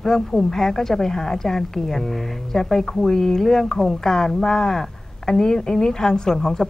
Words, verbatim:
เรื่องภูมิแพ้ก็จะไปหาอาจารย์เกียรติจะไปคุยเรื่องโครงการว่าอันนี้อันนี้ทางส่วนของส